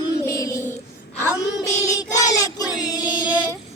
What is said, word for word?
അമ്പിളി അമ്പിളി കലക്കുള്ളില്